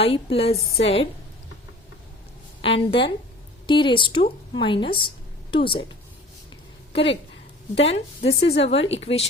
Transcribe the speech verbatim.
I plus z and then t raised to minus two z. Correct. Then this is our equation